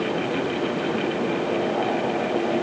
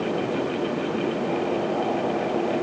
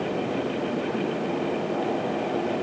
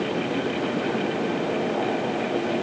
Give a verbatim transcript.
(no speech)